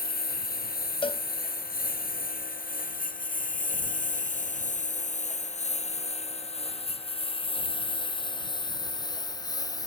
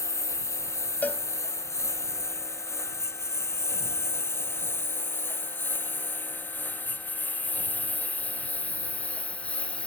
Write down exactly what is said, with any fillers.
(no speech)